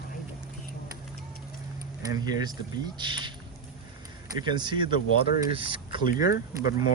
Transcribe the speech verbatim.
And here's the beach. You can see the water is clear, but more